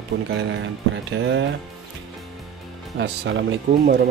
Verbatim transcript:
pun kalian berada. Assalamualaikum warahmatullahi wabarakatuh.